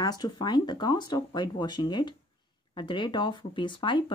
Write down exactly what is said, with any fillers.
asked to find the cost of whitewashing it at the rate of rupees five per